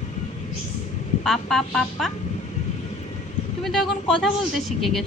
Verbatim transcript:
পাপা পাপা, তুমি তো এখন কথা বলতে শিখে গেছো।